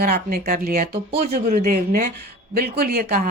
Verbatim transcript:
अगर आपने कर लिया तो पूज्य गुरुदेव ने बिल्कुल ये कहा